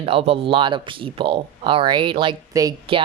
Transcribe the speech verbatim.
of a lot of people, all right? Like, they get